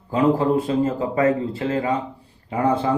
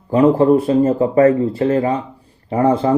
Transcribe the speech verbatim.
ઘણું ખરું સૈન્ય કપાઈ ગયું. છેલ્લે રાણા સાંગ